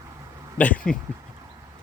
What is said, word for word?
ได้